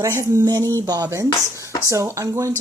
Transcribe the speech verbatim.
But I have many bobbins, so I'm going to